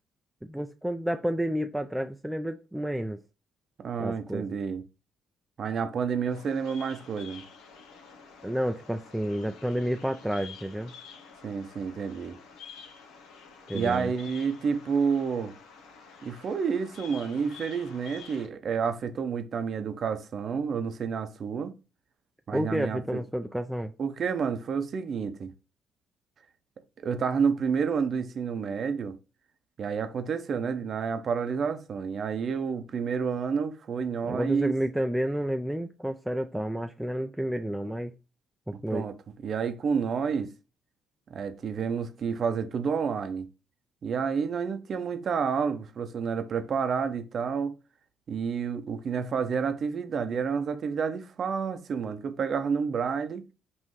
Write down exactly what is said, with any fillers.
Depois, quando da pandemia pra trás, você lembra menos Ah, das coisas. entendi. Mas na pandemia você lembra mais coisa. Não, tipo assim, da pandemia pra trás, entendeu? Sim, sim, entendi. E Entendeu? aí, tipo, e foi isso, mano. Infelizmente, é, afetou muito na minha educação. Eu não sei na sua, mas Por na que minha afetou na afetou. sua educação? Porque, mano, foi o seguinte. Eu tava no primeiro ano do ensino médio, e aí aconteceu, né? de- Na paralisação. E aí o primeiro ano foi Aconteceu comigo nós. também, eu não lembro nem qual série eu tava, mas acho que não era no primeiro não, mas continue. Pronto. E aí com nós, eh, tivemos que fazer tudo online. E aí nós não tinha muita aula, os professores não eram preparados e tal. E o o que nós fazia era atividade. E eram umas atividades fáceis, mano, que eu pegava no Braille.